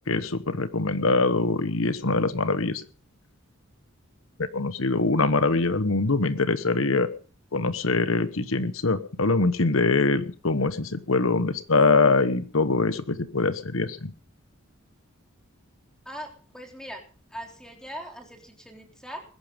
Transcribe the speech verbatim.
que es súper recomendado y es una de las maravillas. Reconocido una maravilla del mundo, me interesaría conocer el Chichén Itzá. Háblame un chin de él, cómo es ese pueblo, dónde está y todo eso que se puede hacer y así. Ah, pues mira, hacia allá, hacia el Chichén Itzá,